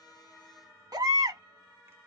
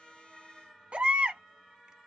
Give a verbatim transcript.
(no speech)